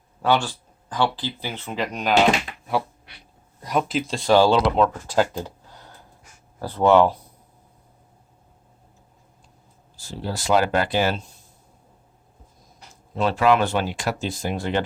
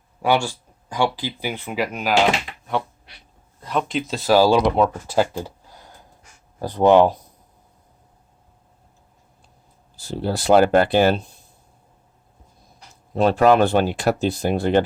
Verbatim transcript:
I'll just help keep things from getting, uh, help, help keep this uh, a little bit more protected as well. So you gotta slide it back in. The only problem is when you cut these things, you gotta